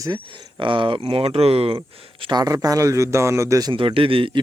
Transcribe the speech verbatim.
motor starter panel చూద్దాం అన్న ఉద్దేశంతో ఇది